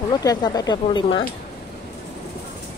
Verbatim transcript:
sepuluh dan sampai dua puluh lima.